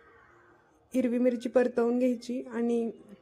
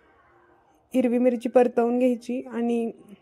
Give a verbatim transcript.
हिरवी मिरची परतवून घ्यायची आणि